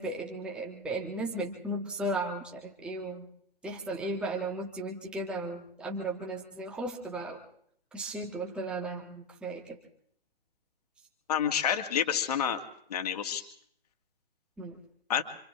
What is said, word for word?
بإن بإن الناس بقت بتموت بسرعة ومش عارف إيه، ويحصل إيه بقى لو متِ وأنتِ كده وتقابلي ربنا إزاي، خُفت بقى وكشِّيت وقُلت لا، لا يا عم كفاية كده. أنا مش عارف ليه، بس أنا يعني بُصّي، إمم. أنا